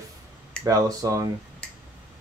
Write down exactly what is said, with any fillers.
Ballast song.